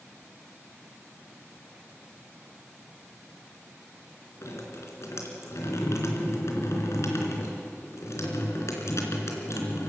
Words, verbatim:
(no speech)